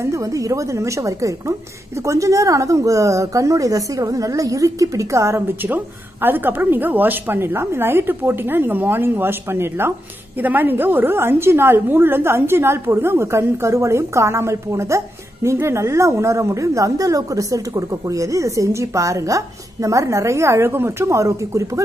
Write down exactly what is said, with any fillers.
வந்து இருபது நிமிஷம் வரைக்கும் இருக்கணும். இது கொஞ்ச நேரம் ஆனது உங்க கண்ணுடைய தசைகள் வந்து நல்லா இறுக்கி பிடிக்க ஆரம்பிச்சிடும். அதுக்கப்புறம் நீங்க வாஷ் பண்ணிடலாம். நைட்டு போட்டீங்கன்னா நீங்க மார்னிங் வாஷ் பண்ணிடலாம். இத மாதிரி நீங்க ஒரு அஞ்சு நாள் மூணுல இருந்து அஞ்சு நாள் போடுங்க. உங்க கண் கருவளையும் காணாமல் போனதை நீங்க நல்லா உணர முடியும். இது அந்த அளவுக்கு ரிசல்ட் கொடுக்கக்கூடியது. இதை செஞ்சு பாருங்க. இந்த மாதிரி நிறைய அழகு மற்றும் ஆரோக்கிய குறிப்புகள்